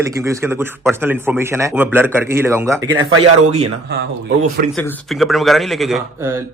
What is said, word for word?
लेकिन इसके अंदर कुछ पर्सनल इन्फॉर्मेशन है वो मैं ब्लर करके ही लगाऊंगा। लेकिन एफ आई आर होगी है ना? हाँ होगी। और वो फिंगरप्रिंट वगैरह नहीं लेके गए?